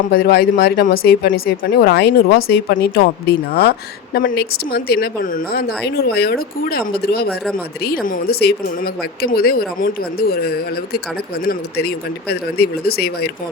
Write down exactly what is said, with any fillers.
ஐம்பது ரூபா இது மாதிரி நம்ம சேவ் பண்ணி சேவ் பண்ணி ஒரு ஐநூறுரூவா சேவ் பண்ணிட்டோம் அப்படின்னா நம்ம நெக்ஸ்ட் மந்த் என்ன பண்ணணும்னா அந்த ஐநூறுரூவாயோட கூட ஐம்பது ரூபா வர்ற மாதிரி நம்ம வந்து சேவ் பண்ணணும். நமக்கு வைக்கும் போதே ஒரு அமௌண்ட் வந்து ஒரு அளவுக்கு கணக்கு வந்து நமக்கு தெரியும், கண்டிப்பாக இதில் வந்து இவ்வளவு சேவ் ஆகிருக்கும்